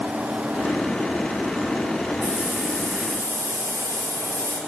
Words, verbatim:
(no speech)